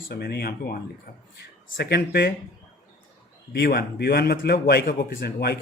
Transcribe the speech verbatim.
सो मैंने यहाँ पे वन लिखा। सेकंड पे बी वन, बी वन मतलब y का कोफिशिएंट, y